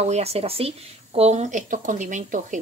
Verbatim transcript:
Voy a hacer así con estos condimentos